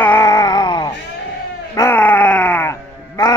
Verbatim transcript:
Ah!